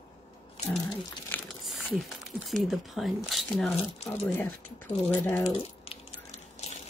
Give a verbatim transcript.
All right, let's see if it's either punched. No, I'll probably have to pull it out.